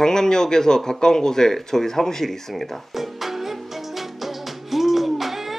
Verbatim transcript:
강남역에서 가까운 곳에 저희 사무실이 있습니다.